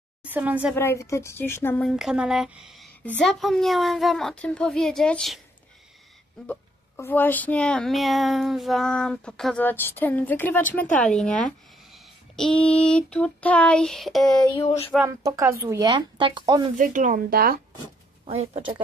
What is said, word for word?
Salon Zebra i witajcie dziś na moim kanale. Zapomniałam wam o tym powiedzieć, bo właśnie miałem wam pokazać ten wykrywacz metali, nie? I tutaj y, już wam pokazuję, tak on wygląda. Oj, poczekaj.